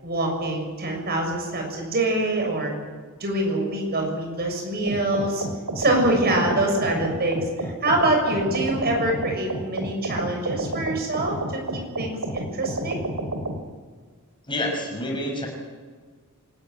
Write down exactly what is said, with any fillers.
walking ten thousand steps a day or doing a week of meatless meals. So, yeah, those kind of things. How about you? Do you ever create mini challenges for yourself to keep things interesting? Yes, mini